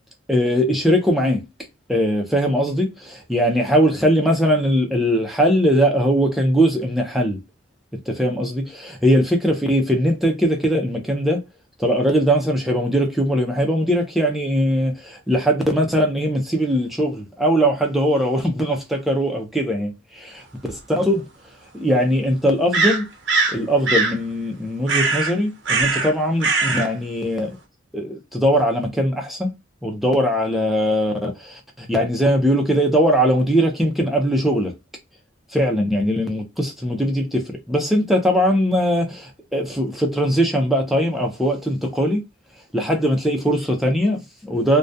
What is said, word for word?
آه، اشركه معاك. آه، فاهم قصدي؟ يعني حاول خلي مثلا ال- الحل ده هو كان جزء من الحل. انت فاهم قصدي؟ هي الفكره في ايه؟ في ان انت كده كده المكان ده، طب الراجل ده مثلا مش هيبقى مديرك يوم ولا يوم، هيبقى مديرك يعني آه، لحد مثلا ايه ما تسيب الشغل، او لو حد هو لو ربنا افتكره او كده يعني. بس اقصد يعني انت الافضل، الافضل من من وجهة نظري ان انت طبعا يعني تدور على مكان احسن، وتدور على يعني زي ما بيقولوا كده يدور على مديرك يمكن قبل شغلك. فعلا يعني لان قصة المدير دي بتفرق. بس انت طبعا آه، في في ترانزيشن بقى تايم او في وقت انتقالي لحد ما تلاقي فرصة تانية. وده